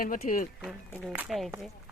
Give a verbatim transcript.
เป็นบ่ถือไปดูใกล้สิ